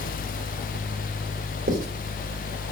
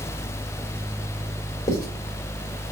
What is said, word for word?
(no speech)